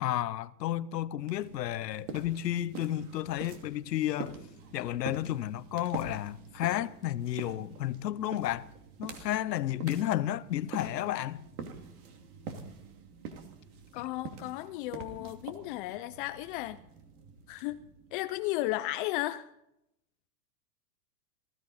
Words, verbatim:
À, tôi tôi cũng biết về Baby Tree. Tôi tôi thấy Baby Tree ờ, dạo gần đây nói chung là nó có gọi là khá là nhiều hình thức đúng không bạn, nó khá là nhiều biến hình á, biến thể á bạn. Có có nhiều biến thể là sao, ý là ý là có nhiều loại hả?